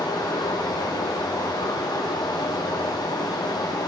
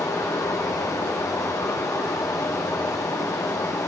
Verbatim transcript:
(no speech)